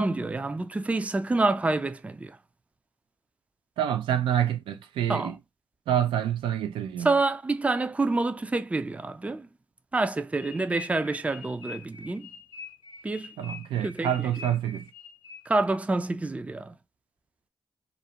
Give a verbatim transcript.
diyor. Yani bu tüfeği sakın ha kaybetme diyor. Tamam sen merak etme. Tüfeği tamam. Sağ salim sana getireceğim. Sana bir tane kurmalı tüfek veriyor abi. Her seferinde beşer beşer doldurabildiğin bir tamam, tüfek. Kar doksan sekiz. Kar doksan sekiz veriyor abi.